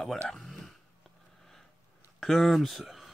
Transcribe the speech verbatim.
Voilà. Comme ça.